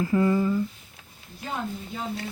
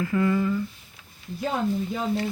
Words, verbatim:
Ага. Яну, я не